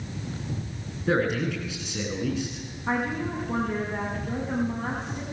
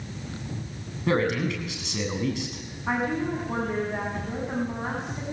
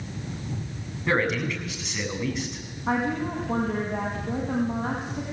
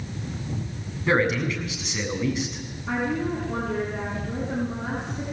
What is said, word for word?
Very dangerous, to say the least. I do wonder that I feel like the mods